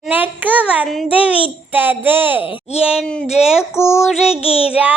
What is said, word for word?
எனக்கு வந்துவிட்டது என்று கூறுகிறார்.